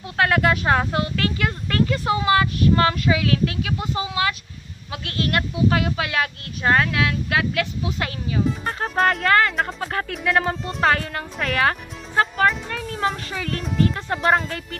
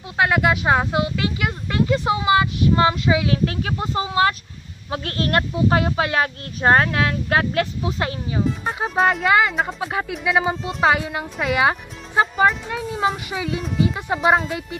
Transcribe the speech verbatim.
po talaga siya. So, thank you, thank you so much, Ma'am Sherlyn. Thank you po so much. Mag-iingat po kayo palagi dyan. And God bless po sa inyo. Mga kabayan, nakapaghatid na naman po tayo ng saya sa partner ni Ma'am Sherlyn dito sa Barangay Pit